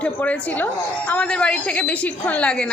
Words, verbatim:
উঠে পড়েছিল। আমাদের বাড়ি থেকে বেশিক্ষণ লাগে না।